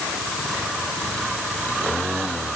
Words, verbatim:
(no speech)